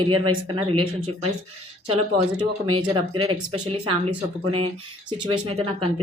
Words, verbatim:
Career wise కన్నా relationship wise చాలా positive, ఒక మేజర్ అప్గ్రేడ్, ఎస్పెషల్లీ ఫ్యామిలీస్ ఒప్పుకునే సిచ్యువేషన్ అయితే నాకు కనిపిస్తుంది.